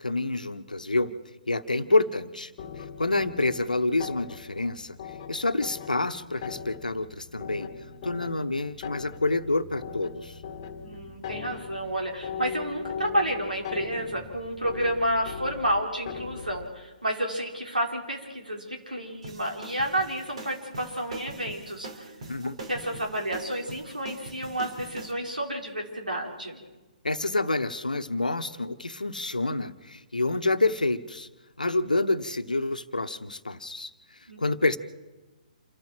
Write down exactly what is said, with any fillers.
Caminhem juntas, viu? E é até importante. Quando a empresa valoriza uma diferença, isso abre espaço para respeitar outras também, tornando o ambiente mais acolhedor para todos. Hum, tem razão, olha. Mas eu nunca trabalhei numa empresa com um programa formal de inclusão. Mas eu sei que fazem pesquisas de clima e analisam participação em eventos. Como que essas avaliações influenciam as decisões sobre a diversidade? Essas avaliações mostram o que funciona e onde há defeitos, ajudando a decidir os próximos passos. Quando percebem